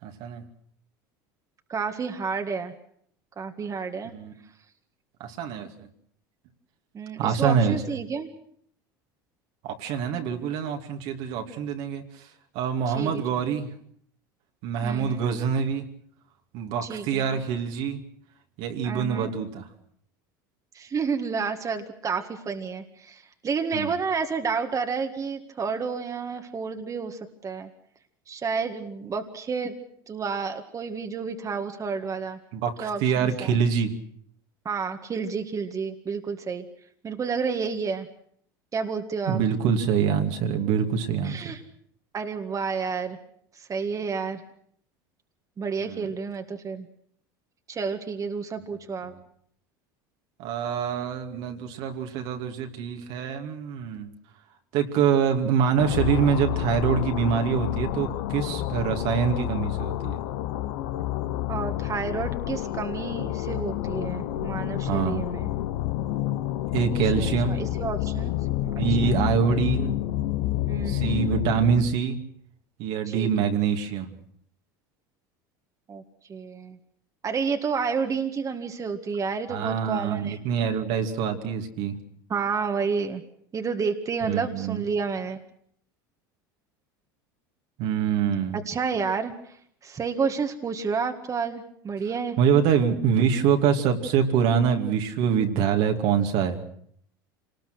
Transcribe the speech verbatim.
आसान है? काफी हार्ड है, काफी हार्ड है। आसान है वैसे। इसको आसान है ऑप्शन चाहिए क्या? ऑप्शन है ना, बिल्कुल है ना, ऑप्शन चाहिए तुझे ऑप्शन दे देंगे। मोहम्मद गौरी, महमूद गजनवी, बख्तियार खिलजी या इब्न बतूता। लास्ट वाला तो काफी फनी है, लेकिन मेरे को ना ऐसा डाउट आ रहा है कि थर्ड हो या फोर्थ भी हो सकता है। शायद बख्तियार कोई भी जो भी था वो थर्ड वाला। बख्तियार खिलजी। हाँ खिलजी, खिलजी बिल्कुल सही। मेरे को लग रहा है यही है, क्या बोलते हो आप? बिल्कुल सही आंसर है, बिल्कुल सही आंसर। अरे वाह यार, सही है यार, बढ़िया खेल रही हूँ मैं तो फिर। चलो ठीक है, दूसरा पूछो आप। आ, मैं दूसरा पूछ लेता हूँ तुझसे, ठीक है। तक मानव शरीर में जब थायराइड की बीमारी होती है तो किस रसायन की कमी से होती है? थायराइड किस कमी से होती है मानव शरीर में? ए calcium, B iodine, C vitamin C या डी मैग्नीशियम। ओके, अरे ये तो आयोडीन की कमी से होती है यार, ये तो बहुत कॉमन है। इतनी एडवर्टाइज तो आती है इसकी। हाँ वही, ये तो देखते ही मतलब सुन लिया मैंने। हम्म अच्छा यार, सही क्वेश्चंस पूछ रहे हो आप तो आज, बढ़िया है। मुझे बता, विश्व का सबसे पुराना विश्वविद्यालय कौन सा है?